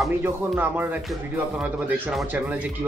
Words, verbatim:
আমি যখন আমার একটা ভিডিও আপনারা হয়তো দেখছেন আমার চ্যানেলে যে